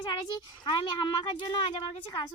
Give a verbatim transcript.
ছাড়েছি আর আমি হাম মাখার জন্য আজ আমার কাছে